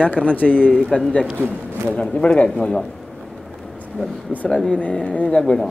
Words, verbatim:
क्या करना चाहिए? एक आदमी जाके चुप बैठ गया, दूसरा भी ने जाके बैठा